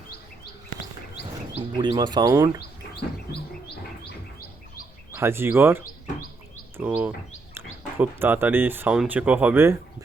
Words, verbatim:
বুড়িমা সাউন্ড, হাজিগড়। তো খুব তাড়াতাড়ি সাউন্ড চেকও হবে।